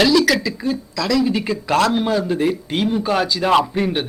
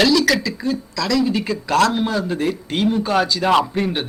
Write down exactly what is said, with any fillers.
ஜல்லிக்கட்டுக்கு தடை விதிக்க காரணமா இருந்ததே திமுக ஆட்சி தான் அப்படின்றது